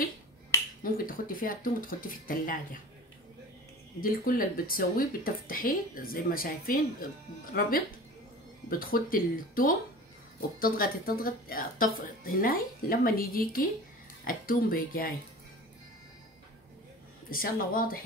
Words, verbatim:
ممكن تحطي فيها الثوم وتحطيه في الثلاجه. دي الكل اللي بتسويه بتفتحيه زي ما شايفين ربط، بتحطي الثوم وبتضغطي تضغط طف هناي لما يجيكي الثوم بيجاي. ان شاء الله واضح.